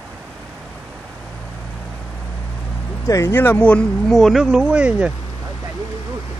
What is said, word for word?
Chảy như là mùa mùa nước lũ ấy nhỉ. Chảy như nước lũ.